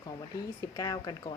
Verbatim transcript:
ของวันที่ยี่สิบเก้ากันก่อน